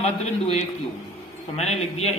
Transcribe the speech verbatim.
मध्य बिंदु ए क्यू, तो मैंने लिख दिया